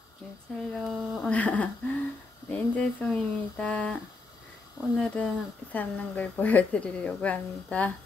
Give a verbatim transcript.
네, 샬롬. 렌제송입니다. 오늘은 삶는 걸 보여드리려고 합니다.